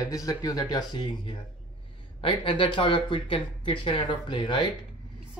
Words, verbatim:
This is the tune that you are seeing here, right? And that's how your kids can kids can kind of play, right?